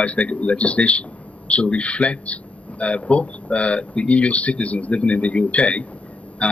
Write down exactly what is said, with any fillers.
legislation to reflect uh, both uh, the E U citizens living in the U K